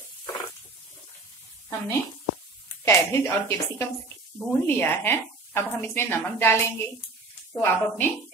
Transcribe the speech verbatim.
हमने कैबेज और कैप्सिकम भून लिया है। अब हम इसमें नमक डालेंगे। तो आप अपने